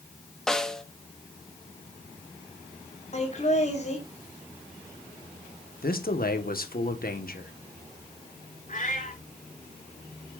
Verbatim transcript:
Marie-Claude easy. This delay was full of danger.